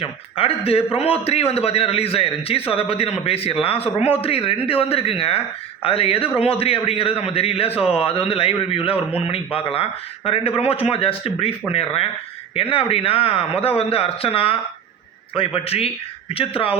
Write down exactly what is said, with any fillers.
அடுத்து promo three வந்து பார்த்தீங்கன்னா ரிலீஸ் ஆயிருந்துச்சு. ஸோ அதை பற்றி நம்ம பேசிடலாம். ஸோ ப்ரொமோ த்ரீ ரெண்டு வந்து இருக்குங்க. அதில் எது ப்ரொமோ த்ரீ அப்படிங்கிறது நம்ம தெரியல. ஸோ அது வந்து லைவ் ரிவ்யூவில் ஒரு மூணு மணிக்கு பார்க்கலாம். நான் ரெண்டு ப்ரொமோ சும்மா ஜஸ்ட் ப்ரீஃப் பண்ணிடுறேன். என்ன அப்படின்னா, மொதல் வந்து அர்ச்சனா பற்றி விசித்ராவும்